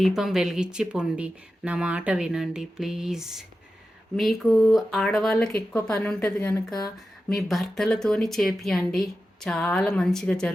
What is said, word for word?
దీపం వెలిగించి పొండి. నా మాట వినండి ప్లీజ్. మీకు ఆడవాళ్ళకి ఎక్కువ పని ఉంటుంది కనుక మీ భర్తలతోని చేపియండి, చాలా మంచిగా జరుగుతుంది.